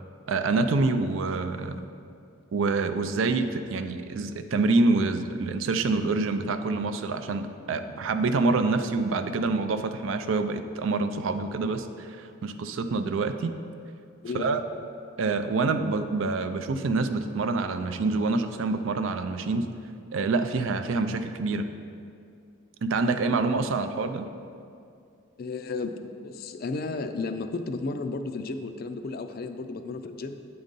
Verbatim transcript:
اناتومي و و- وازاي ت- يعني إز- التمرين والانسرشن والاوريجن بتاع كل ماسل، عشان حبيت امرن نفسي. وبعد كده الموضوع فتح معايا شويه وبقيت امرن صحابي وكده، بس مش قصتنا دلوقتي. ف ايه. آه، وانا ب... ب... بشوف الناس بتتمرن على الماشينز، وانا شخصيا بتمرن على الماشينز. آه، لا، فيها فيها مشاكل كبيره. انت عندك اي معلومه اصلا عن الحوار ده؟ آه، بص انا لما كنت بتمرن برضو في الجيم والكلام ده كله، او حاليا برضو بتمرن في الجيم.